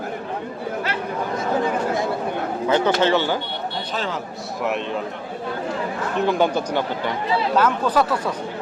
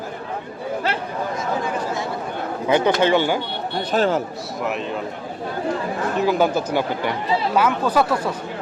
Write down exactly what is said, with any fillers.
ভাই তো সাইকেল না? হ্যাঁ সাইকেল। সাইকেল কিরকম দাম চাচ্ছেন আপনারটা? দাম পঁচাত্তর।